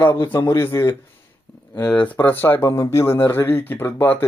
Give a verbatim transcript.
Будуть саморізи з прес-шайбами білої нержавійки придбати